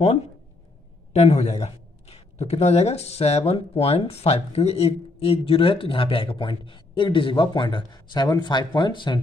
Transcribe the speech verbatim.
Upon ten हो जाएगा। तो कितना हो जाएगा सेवन पॉइंट फाइव, क्योंकि एक एक जीरो है तो यहाँ पे आएगा पॉइंट, एक डिजिट का पॉइंट है सेवन फाइव पॉइंट सेवन